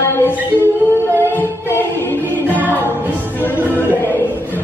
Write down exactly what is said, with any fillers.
It's too late, baby, now it's too late.